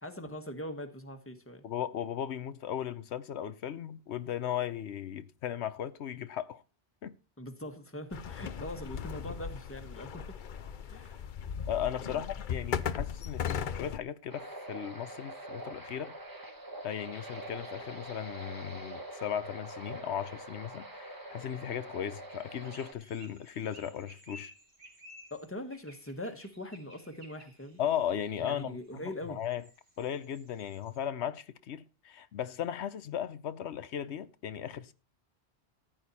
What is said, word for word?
حاسس ان خلاص الجو مات بصراحه فيه شويه. وبابا وبابا بيموت في اول المسلسل او الفيلم، ويبدا ان هو ي- يتخانق مع اخواته ويجيب حقه. بالظبط فاهم. خلاص الموضوع ده مش يعني من الاول. آه، انا بصراحه يعني حاسس ان في شويه حاجات كده في المصري في الفتره الاخيره. آه، يعني مثلا نتكلم في اخر مثلا سبع ثمان سنين او عشر سنين مثلا. حاسس ان في حاجات كويسه. فاكيد انت شفت الفيلم الفيل الازرق ولا شفتوش؟ اه تمام ماشي، بس ده شوف واحد من اصلا كام واحد فاهمني. اه يعني انا يعني قليل متفق قوي. معاك، قليل جدا يعني، هو فعلا ما عادش فيه كتير. بس انا حاسس بقى في الفتره الاخيره ديت، يعني اخر